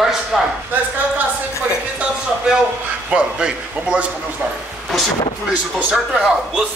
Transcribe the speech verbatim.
Na Sky. Na Sky o cacete, pra quem tá no chapéu. Mano, vem, vamos lá esconder os dados. Você, polícia, eu tô certo ou errado? Você